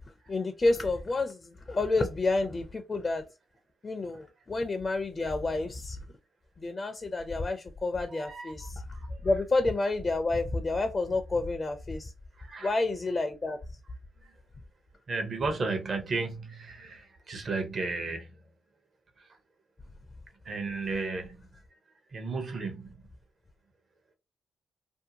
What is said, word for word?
in the case of what's always behind the people that, you know, when they marry their wives, they now say that their wife should cover their face. But before they marry their wife, oh, their wife was not covering her face. Why is it like that? Yeah, because like I think just like uh, in uh, in Muslim,